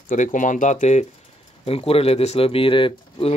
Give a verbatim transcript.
recomandate în curele de slăbire,